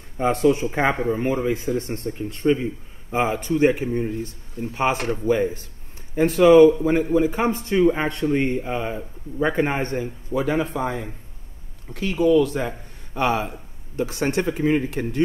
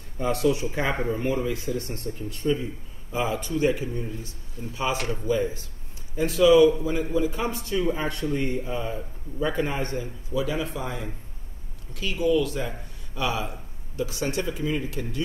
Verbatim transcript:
uh, social capital and motivate citizens to contribute uh, to their communities in positive ways. And so when it, when it comes to actually uh, recognizing or identifying key goals that uh, the scientific community can do